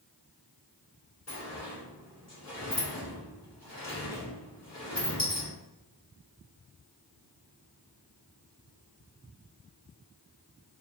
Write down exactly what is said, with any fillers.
(no speech)